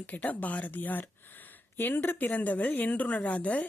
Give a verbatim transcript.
கேட்டா பாரதியார். என்று பிறந்தவள் என்றுணராத